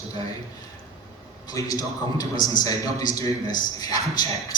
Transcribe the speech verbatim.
today. Please don't come to us and say, nobody's doing this if you haven't checked.